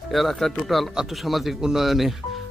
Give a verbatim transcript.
এলাকার টোটাল আর্থসামাজিক উন্নয়নে